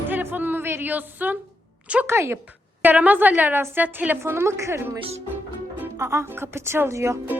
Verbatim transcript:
Telefonumu veriyorsun. Çok ayıp. Yaramaz Ali Aras ya, telefonumu kırmış. Aa, kapı çalıyor.